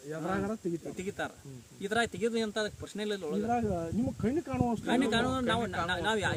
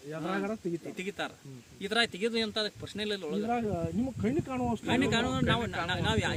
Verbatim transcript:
ತೆಗಿತಾರ. ಈ ತರ ತೆಗೆದು ಅಂತ ಪ್ರಶ್ನೆ ಇಲ್ಲ. ನಿಮ್ಗೆ ಕಣ್ಣು ಕಾಣುವ ಕಣ್ಣು ಕಾಣುವ ನಾವು